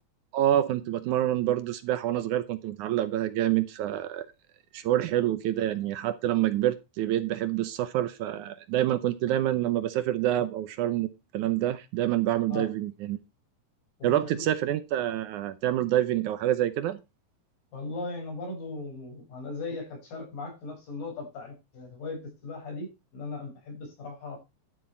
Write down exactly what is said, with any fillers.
آه، كنت باتمرّن برضه سباحة وأنا صغير، كنت متعلّق بيها جامد، فشعور حلو كده يعني. حتى لمّا كبرت بقيت باحب السفر، فدايمًا كنت دايمًا لمّا باسافر دهب أو شرم الكلام ده، دايمًا باعمل آه، diving يعني. جرّبت تسافر أنت تعمل diving أو حاجة زي كده؟ والله انا برضو انا زيك هتشارك معاك في نفس النقطه بتاعت هوايه السباحه دي، ان انا بحب الصراحه